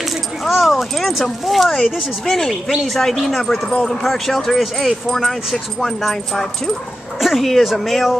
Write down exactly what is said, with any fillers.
Oh, handsome boy. This is Vinny. Vinny's I D number at the Baldwin Park Shelter is A four nine six one nine five two. He is a male.